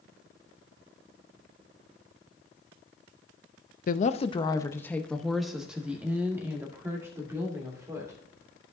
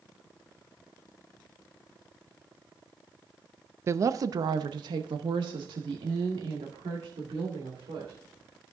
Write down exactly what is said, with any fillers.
They left the driver to take the horses to the inn and approached the building afoot.